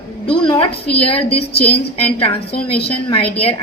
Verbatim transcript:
Do not fear this change and transformation, my dear